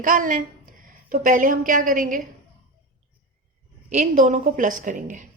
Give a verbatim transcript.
निकालना है। तो पहले हम क्या करेंगे, इन दोनों को प्लस करेंगे।